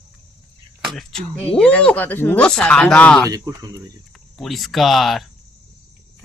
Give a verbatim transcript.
কত সুন্দর সাদা, খুব সুন্দর হয়েছে, পরিষ্কার।